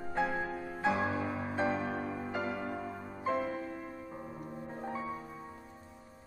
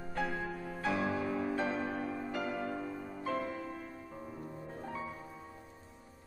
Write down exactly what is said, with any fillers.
(no speech)